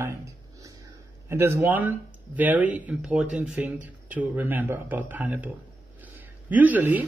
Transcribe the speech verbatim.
mind. And there's one very important thing to remember about pineapple. Usually